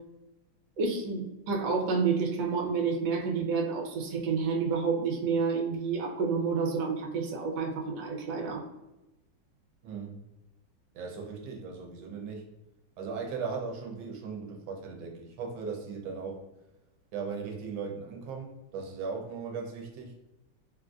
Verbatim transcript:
Ich packe auch dann wirklich Klamotten, wenn ich merke, die werden auch so Secondhand überhaupt nicht mehr irgendwie abgenommen oder so, dann packe ich sie auch einfach in Altkleider. Mhm. Ja, ist doch richtig. Also, wieso denn nicht? Also, iKleider hat auch schon, we- schon gute Vorteile, denke ich. Ich hoffe, dass die dann auch ja, bei den richtigen Leuten ankommen. Das ist ja auch nochmal ganz wichtig.